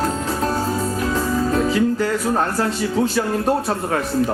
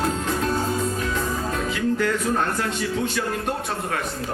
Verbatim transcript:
김대순 안산시 부시장님도 참석하였습니다.